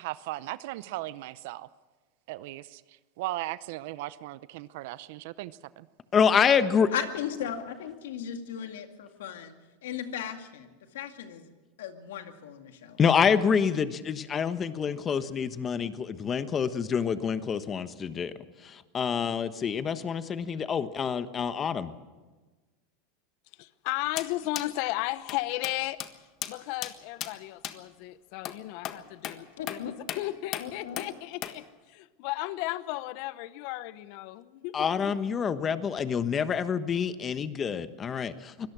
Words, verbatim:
have fun. That's what I'm telling myself, at least, while I accidentally watch more of the Kim Kardashian show. Thanks, Kevin. No, I agree. I think so. I think she's just doing it for fun. And the fashion. The fashion is uh, wonderful in the show. No, I agree that I don't think Glenn Close needs money. Glenn Close is doing what Glenn Close wants to do. Uh, let's see. Anybody else want to say anything? That, oh, uh, uh, Autumn. I just want to say I hate it because everybody else loves it. So, you know, I have to do it. But I'm down for whatever. You already know. Autumn, you're a rebel and you'll never, ever be any good. All right.